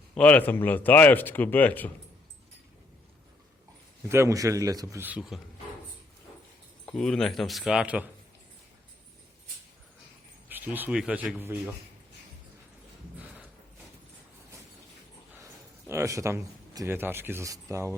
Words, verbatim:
Ale tam latają, już tylko beczą. I te musieli lecą przez sucho. Kurna, jak tam skacza. Aż tu słychać jak wyja. A jeszcze tam dwie taczki zostały.